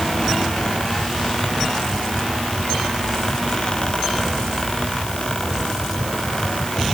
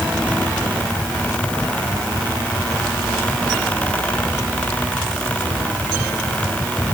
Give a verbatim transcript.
(no speech)